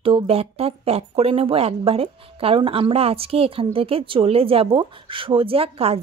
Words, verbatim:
তো ব্যাগটা প্যাক করে নেব একবারে, কারণ আমরা আজকে এখান থেকে চলে যাব সোজা কাজ